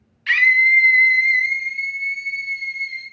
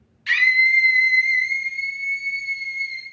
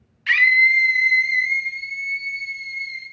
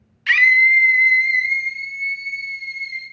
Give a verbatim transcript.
(no speech)